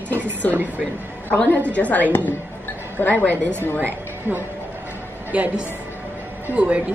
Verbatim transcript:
It tastes so different. I want her to dress out like me. Could I wear this? No, right? No. Yeah, this. Who will wear this?